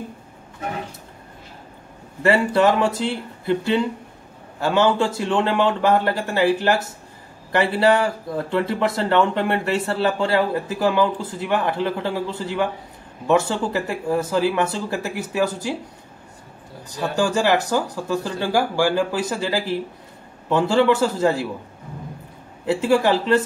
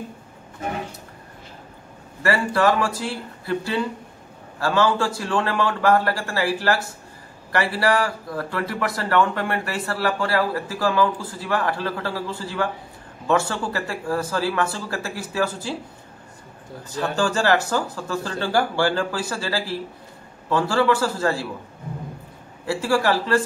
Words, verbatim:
then term अच्छी fifteen amount अच्छी loan amount बाहर लगे तना एट लाख कहीं ट्वेंटी परसेंट डाउन पेमेंट दे सारा पर एतिक अमाउंट को सुझा आठ लाख टंका को सुझा वर्ष को केते सॉरी मास को केते किस्ती आसुची सात हजार आठ सौ सतस्तरी टंका बयानबे पैसा जेटा कि पंद्रह वर्ष सुझा जीवो एतिक कैलकुलेशन